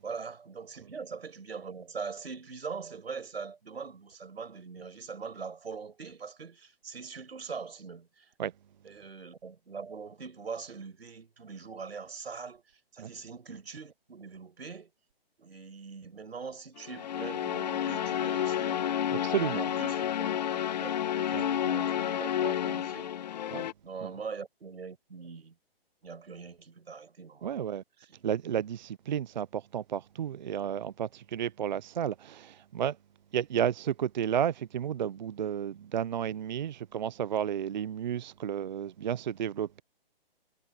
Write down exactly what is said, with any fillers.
Voilà, donc c'est bien, ça fait du bien vraiment. Ça c'est épuisant, c'est vrai, ça demande bon, ça demande de l'énergie, ça demande de la volonté parce que c'est surtout ça aussi même. Oui. Heu, la la volonté de pouvoir se lever tous les jours, aller en salle, ça Mmh. dit c'est une culture qu'il faut développer et maintenant si tu es plein de volonté, tu peux aussi Absolument. juste ouais, Ouais. juste tu peux pas pas commencer. Ouais. Mmh mh. Normalement, il y a plus rien qui il y a plus rien qui peut t'arrêter Ouais, normalement. ouais. C'est La, la discipline, c'est important partout, et euh, en particulier pour la salle. Moi, il y, a il y a ce côté-là, effectivement, d'un bout de- d'un an et demi, je commence à voir les, les muscles bien se développer.